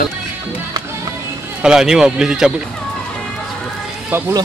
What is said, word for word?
Alah ni wah boleh dicabut. empat puluh